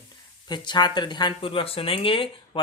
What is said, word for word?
फिर छात्र ध्यानपूर्वक सुनेंगे।